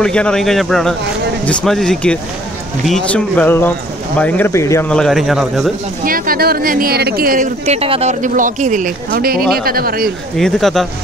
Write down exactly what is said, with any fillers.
കുളിക്കാൻ ഇറങ്ങി കഴിഞ്ഞപ്പോഴാണ് ജിസ്മ ചേച്ചിക്ക് ബീച്ചും വെള്ളം ഭയങ്കര പേടിയാണെന്നുള്ള കാര്യം ഞാൻ അറിഞ്ഞത്. ഞാൻ കഥ പറഞ്ഞ നീ ഇടയ്ക്ക് വൃത്തിയായിട്ട കഥ പറഞ്ഞ് ബ്ലോക്ക് ചെയ്തില്ലേ? അതുകൊണ്ട് കഥ പറയൂല. ഏത് കഥ?